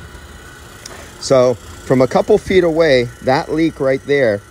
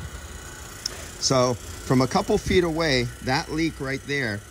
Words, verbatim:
So from a couple feet away, that leak right there